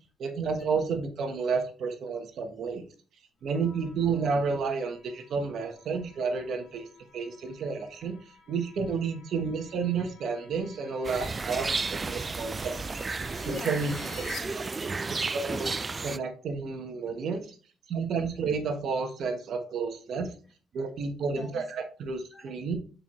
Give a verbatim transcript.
It has also become less personal in some ways. Many people now rely on digital message rather than face-to-face interaction, which can lead to misunderstandings and a lack of emotional depth. Social media people connecting millions sometimes create a false sense of closeness where people interact through screen.